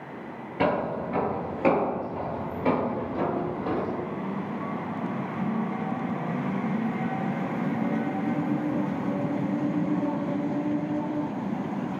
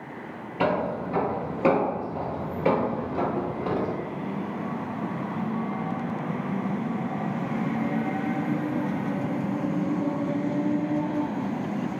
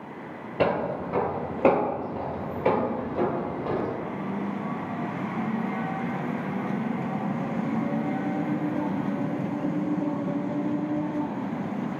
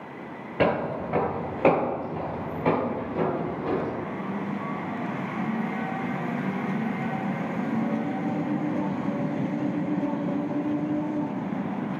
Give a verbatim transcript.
(no speech)